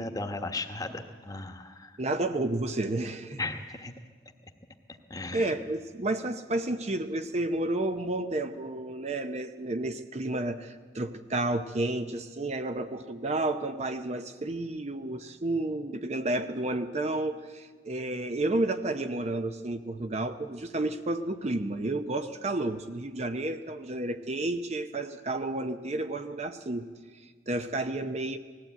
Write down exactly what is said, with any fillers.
Dar uma relaxada. Ah. Nada bobo você, né? É, mas faz, faz sentido, porque você morou um bom tempo, né, nesse clima tropical, quente, assim, aí vai para Portugal, que é um país mais frio, assim, dependendo da época do ano, então. É, eu não me adaptaria morando assim em Portugal, justamente por causa do clima. Eu gosto de calor, sou do Rio de Janeiro, então o Rio de Janeiro é quente, faz calor o ano inteiro, eu gosto de lugar assim. Então eu ficaria meio